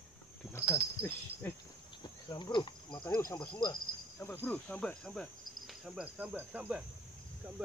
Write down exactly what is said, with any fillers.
Dimakan. Eh, eh. Sambal bro, makan yuk sambal semua. Sambal bro, sambal, sambal. Sambal, sambal, sambal.